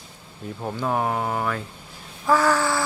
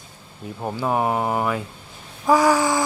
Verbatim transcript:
หวีผมหน่อยว้า